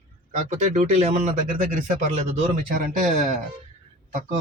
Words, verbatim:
కాకపోతే డ్యూటీలు ఏమన్నా దగ్గర దగ్గర ఇస్తే పర్లేదు, దూరం ఇచ్చారంటే తక్కువ